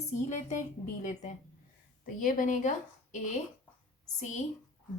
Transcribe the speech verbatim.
सी लेते हैं, डी लेते हैं, तो ये बनेगा ए सी